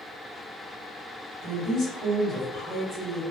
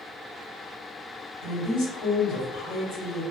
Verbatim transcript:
In these homes of piety